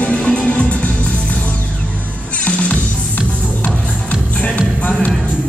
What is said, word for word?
(no speech)